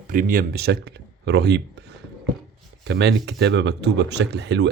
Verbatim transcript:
بريميوم بشكل رهيب. كمان الكتابة مكتوبة بشكل حلو